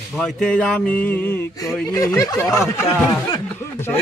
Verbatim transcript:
ভয়তে আমি কইনি কথা।